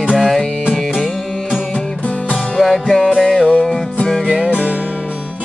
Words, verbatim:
未来に別れを告げる